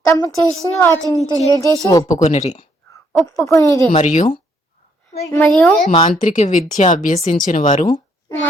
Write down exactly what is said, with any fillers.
తమ చేసిన వాటిని తెలియజేసి ఒప్పుకొనిరి ఒప్పుకొనిరి మరియు మరియు మాంత్రిక విద్య అభ్యసించిన వారు